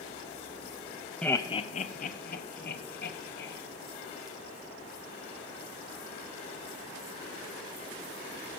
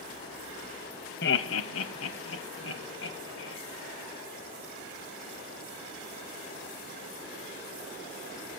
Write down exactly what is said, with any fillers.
(no speech)